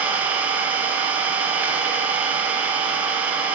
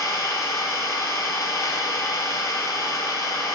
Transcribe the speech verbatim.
(no speech)